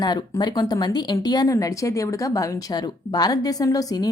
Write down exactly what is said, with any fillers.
మరికొంతమంది ఎన్టీఆర్ను నడిచే దేవుడిగా భావించారు. భారతదేశంలో సినీ